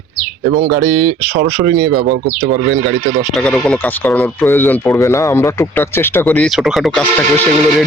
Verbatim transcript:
এবং গাড়ি সরাসরি নিয়ে ব্যবহার করতে পারবেন। গাড়িতে দশ টাকারও কোনো কাজ করানোর প্রয়োজন পড়বে না। আমরা টুকটাক চেষ্টা করি ছোটোখাটো কাজ থাকলে সেগুলো